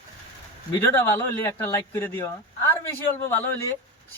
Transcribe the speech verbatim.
ভিডিওটা ভালো হলে একটা লাইক করে দিও, আর বেশি অল্প ভালো হলে